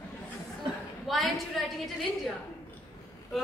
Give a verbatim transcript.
Why aren't you writing it in India?